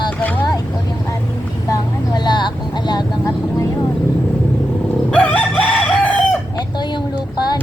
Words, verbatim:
Magawa, ito yung ating libangan. Wala akong alagang apo ngayon. Ito yung lupa